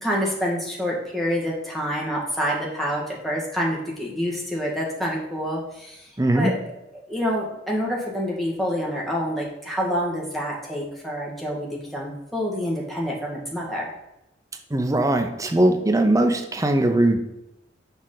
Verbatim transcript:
kind of spend short periods of time outside the pouch at first, kind of to get used to it. That's kind of cool. But, Mhm. you know, in order for them to be fully on their own, like, how long does that take for a joey to become fully independent from its mother? Right. Well, you know, most kangaroo